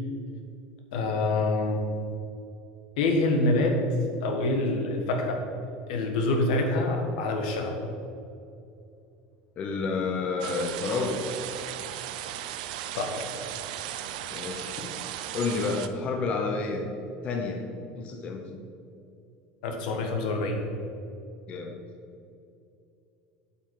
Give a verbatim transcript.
آم، ايه النبات او ايه ال- الفاكهة البذور بتاعتها على وشها؟ ال- الفراولة. صح. ماشي. قول لي بقى، الحرب العالمية التانية خلصت امتى؟ ألف وتسعمية وخمسة وأربعين. جامد.